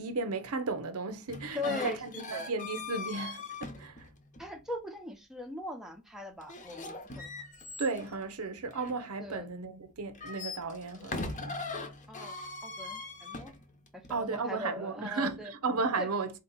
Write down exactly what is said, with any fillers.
第一遍没看懂的东西，再看第三遍、第四遍。哎，这部电影是诺兰拍的吧？我没错的话。对，好像是是奥默海本的那个电那个导演和。哦，奥本海默还是？哦，对，奥本海默。对，奥本海默。